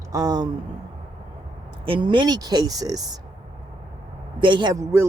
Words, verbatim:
um, in many cases, they have really